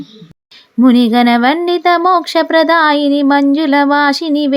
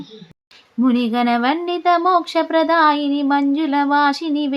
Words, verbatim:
మునిగన వండిత మోక్షప్రదాయిని మంజుల వాసిని